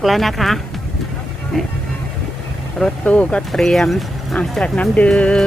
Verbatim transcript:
แล้วนะคะรถตู้ก็เตรียมอ่ะจากน้ำดื่ม